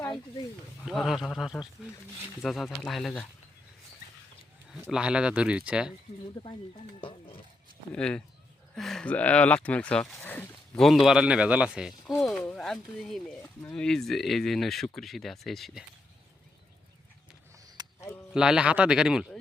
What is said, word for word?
जा जा जा लाहायला जा लाहायला जा धरी হচ্ছে এ লাগতে মারছ গন্ধ বাড়ালে না ভেজাল আছে কো আমি তো দেখিনি এই যে এই যে শুক্র সিধে আছে এই সিধে লাইলে হাতা দেখারি মুল